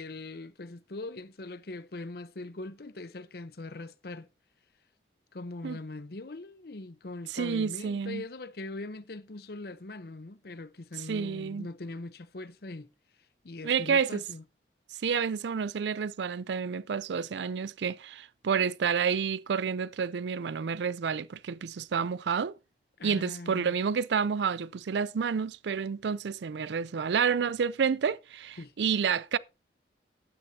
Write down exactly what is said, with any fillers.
él pues estuvo bien, solo que fue más el golpe, entonces alcanzó a raspar como la mandíbula y con el sí, pavimento sí. y eso, porque obviamente él puso las manos, ¿no? Pero quizás sí. no, no tenía mucha fuerza y, y Mira que a veces, pasó. sí, a veces a uno se le resbalan, también me pasó hace años que por estar ahí corriendo detrás de mi hermano me resbalé porque el piso estaba mojado. Y entonces por lo mismo que estaba mojado yo puse las manos, pero entonces se me resbalaron hacia el frente y la